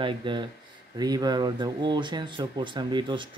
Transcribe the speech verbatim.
like the river or the ocean. So for some it was